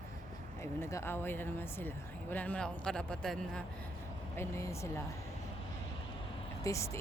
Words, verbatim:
Ayun, nag-aaway na naman sila. Wala naman akong karapatan na ano yun sila. At least